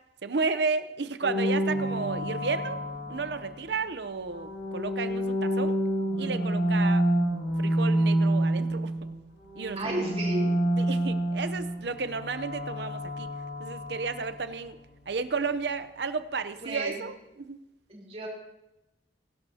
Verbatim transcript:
se mueve y cuando ya está como hirviendo, uno lo retira, lo coloca en su tazón y le coloca frijol negro adentro. Y uno Ay, se- sí. sí, eso es lo que normalmente tomamos aquí. Entonces quería saber también, ahí en Colombia, algo parecido a eso. Pues yo